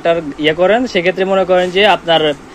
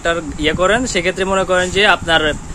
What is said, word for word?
ইয়ে করেন সেক্ষেত্রে মনে করেন যে আপনার